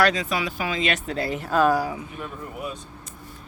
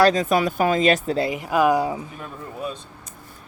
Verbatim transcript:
on the phone yesterday. Um, you remember who it was?